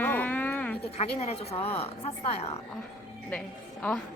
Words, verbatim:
이렇게 각인을 해줘서 샀어요. 어, 네. 어.